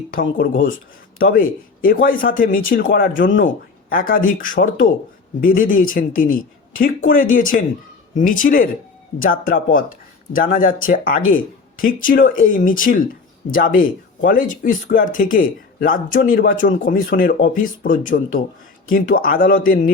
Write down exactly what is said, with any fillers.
তীর্থঙ্কর ঘোষ। তবে একই সাথে মিছিল করার জন্য একাধিক শর্ত বেঁধে দিয়েছেন তিনি, ঠিক করে দিয়েছেন মিছিলের যাত্রাপথ। জানা যাচ্ছে আগে ঠিক ছিল এই মিছিল যাবে কলেজ স্কোয়ার থেকে রাজ্য নির্বাচন কমিশনের অফিস পর্যন্ত, কিন্তু আদালতের